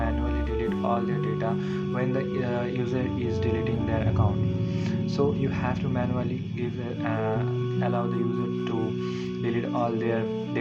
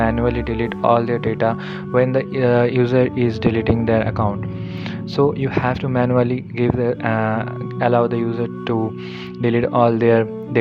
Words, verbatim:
manually delete all their data when the uh, user is deleting their account. So you have to manually give the uh, allow the user to delete all their